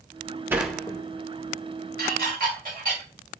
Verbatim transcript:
(no speech)